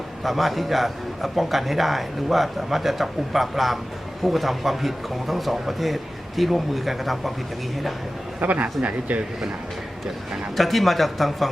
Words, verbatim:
สามารถที่จะป้องกันให้ได้หรือว่าสามารถจะจับกุมปราบปรามผู้กระทำความผิดของทั้งสองประเทศที่ร่วมมือกันกระทำความผิดอย่างนี้ให้ได้แล้วปัญหาส่วนใหญ่ที่เจอคือปัญหาเกี่ยวกับการน้ำที่มาจากทางฝั่ง